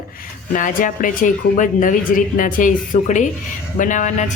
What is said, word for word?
અને આજે આપણે છે એ ખૂબ જ નવી જ રીતના છે એ સુખડી બનાવવાના છે।